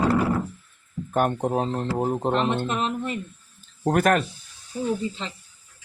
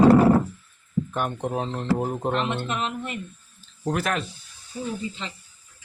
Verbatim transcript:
કામ કરવાનું ને ઓલું કરવાનું કરવાનું હોય ને ઊભી થાલ ઊભી થાય